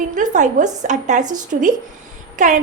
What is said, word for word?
spindle fibers attached to the kinetic